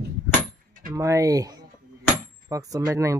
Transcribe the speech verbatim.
mai bác sớm này này